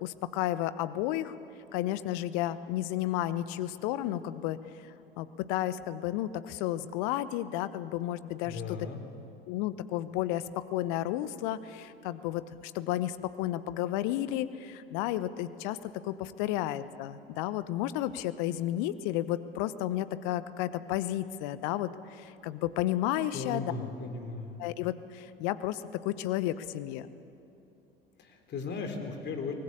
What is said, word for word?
успокаивая обоих. Конечно же, я не занимаю ничью сторону, как бы а, пытаюсь как бы, ну, так все сгладить, да, как бы, может быть, даже что-то, Да. ну, такое в более спокойное русло, как бы вот, чтобы они спокойно поговорили, да, и вот и часто такое повторяется, да, вот можно вообще это изменить или вот просто у меня такая какая-то позиция, да, вот как бы понимающая, да, Понимаю, понимаю. и вот я просто такой человек в семье. Ты знаешь, ну, в первую